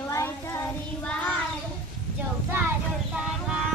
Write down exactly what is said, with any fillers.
वाईट रिवाज